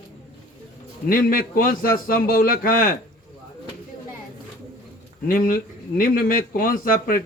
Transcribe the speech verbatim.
निम्न में कौन सा समबहुलक है? निम्न निम्न में कौन सा